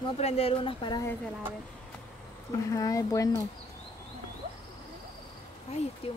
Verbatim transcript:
Vamos a prender unos parajes de la vez. Ajá, es bueno. Ay, tío.